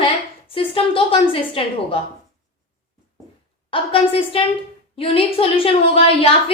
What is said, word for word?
है सिस्टम तो कंसिस्टेंट होगा। अब कंसिस्टेंट यूनिक सॉल्यूशन होगा या फिर